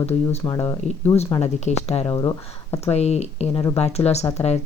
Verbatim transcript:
ಅದು ಯೂಸ್ ಮಾಡೋ ಯೂಸ್ ಮಾಡೋದಕ್ಕೆ ಇಷ್ಟ ಇರೋರು ಅಥವಾ ಏನಾದ್ರು ಬ್ಯಾಚುಲರ್ಸ್ ಆ ಥರ